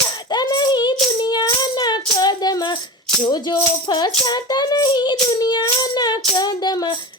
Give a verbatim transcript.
ફસાતા નહીં દુનિયાના કદમાં, જોજો ફસાતા નહીં દુનિયાના કદમાં,